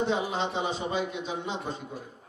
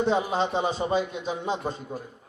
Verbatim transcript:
আল্লাহ তাআলা সবাইকে জান্নাতবাসী করেন।